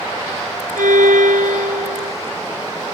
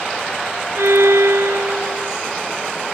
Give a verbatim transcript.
(no speech)